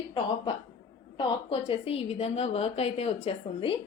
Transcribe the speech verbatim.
Top టాప్కి వచ్చేసి ఈ విధంగా వర్క్ అయితే వచ్చేస్తుంది.